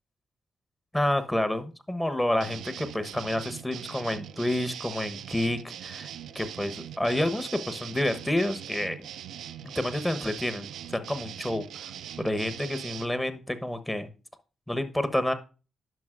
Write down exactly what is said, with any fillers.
Ah, claro, es como lo, la gente que pues también hace streams como en Twitch, como en Kick, que pues hay algunos que pues son divertidos, que temas te entretienen, sean como un show, pero hay gente que simplemente como que no le importa nada.